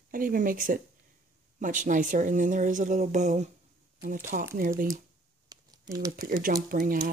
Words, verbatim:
That even makes it much nicer. And then there is a little bow on the top near the, where you would put your jump ring at.